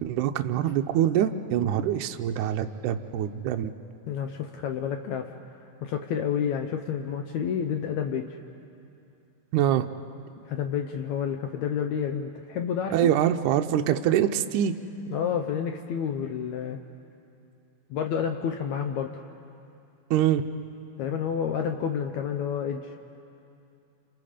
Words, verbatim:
اللي هو كان هارد كور ده، يا نهار اسود على الدب والدم. انا شفت، خلي بالك في ماتشات كتير قوي يعني، شفت الماتش دي ضد ادم بيج. اه ادم بيج اللي هو اللي كان في الدبليو دبليو اي، انت بتحبه ده على ايوه فكره. عارفه عارفه اللي كان في الانكس تي. اه في الانكس تي وال... برضه ادم كول كان معاهم برضه. امم تقريبا هو وادم كوبلاند كمان اللي هو ايدج.